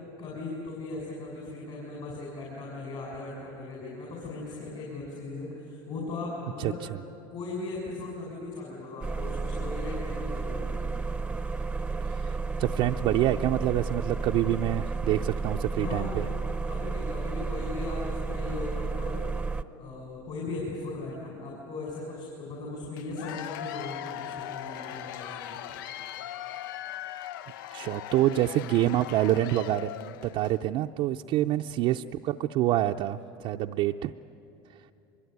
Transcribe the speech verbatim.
कभी तो भी ऐसे कभी फ्री टाइम में बस एक घंटा नहीं आधा घंटा पहले देखना तो फ्रेंड्स करके एक वेब सीरीज है वो तो आप अच्छा अच्छा कोई भी एपिसोड कभी भी चालू करो। तो फ्रेंड्स बढ़िया है क्या, मतलब ऐसे मतलब कभी भी मैं देख सकता हूँ उसे फ्री टाइम पे? कोई भी एपिसोड है आपको ऐसा कुछ मतलब उसमें अच्छा। तो जैसे गेम ऑफ वैलोरेंट वगैरह बता रहे थे ना, तो इसके मैंने सी एस टू का कुछ वो आया था शायद अपडेट,